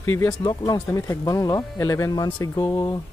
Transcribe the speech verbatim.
previous log long stamit hek bang lo eleven months ago